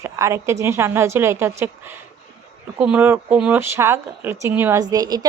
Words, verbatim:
আরেকটা জিনিস রান্না হয়েছিল, এটা হচ্ছে কুমড়োর কুমড়োর শাক চিংড়ি মাছ দিয়ে। এটা